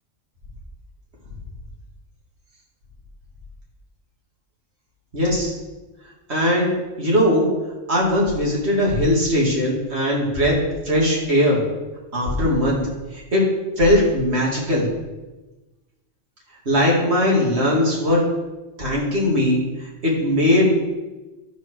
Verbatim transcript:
Yes, and you know, I once visited a hill station and breathed fresh air after a month. It felt magical, like my lungs were thanking me. It made